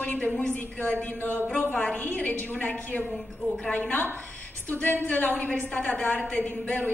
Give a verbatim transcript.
de muzică din Brovary, regiunea Kiev, Ucraina, student la Universitatea de Arte din Beru.